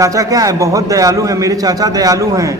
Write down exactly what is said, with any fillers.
चाचा क्या है, बहुत दयालु है, मेरे चाचा दयालु हैं।